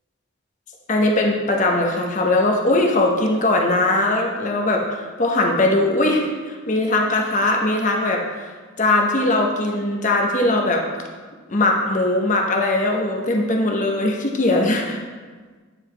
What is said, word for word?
อันนี้เป็นประจำเลยค่ะทำแล้วก็อุ้ยขอกินก่อนนะแล้วแบบพอหันไปดูอุ้ยมีทั้งกระทะมีทั้งแบบจานที่เรากินจานที่เราแบบหมักหมูหมักอะไรแล้วโอ้โหเต็มไปหมดเลยขี้เกียจ